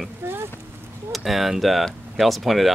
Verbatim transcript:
And uh, he also pointed out